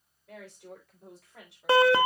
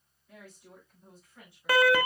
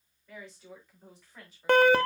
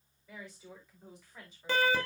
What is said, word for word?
Mary Stuart composed French versions.